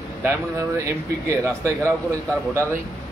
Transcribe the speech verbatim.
Diamond হারবারের এমপিকে রাস্তায় ঘেরাও করেছে, তার ভোটার নেই।